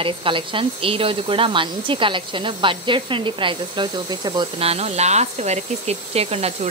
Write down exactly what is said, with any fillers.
Saris collections ఈ రోజు కూడా మంచి కలెక్షన్ బడ్జెట్ ఫ్రెండ్లీ ప్రైసెస్ లో చూపించబోతున్నాను. లాస్ట్ వరకు స్కిప్ చేయకుండా చూడండి.